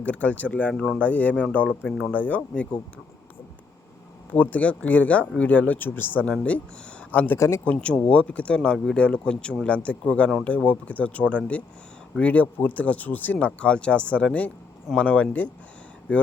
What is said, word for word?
Agriculture ల్యాండ్లు ఉన్నాయి, ఏమేమి development ఉన్నాయో మీకు పూర్తిగా క్లియర్గా వీడియోలో చూపిస్తానండి. అందుకని కొంచెం ఓపికతో నా వీడియోలు కొంచెం లెంత్ ఎక్కువగానే ఉంటాయి, ఓపికతో చూడండి. వీడియో పూర్తిగా చూసి నాకు కాల్ చేస్తారని మనవండి.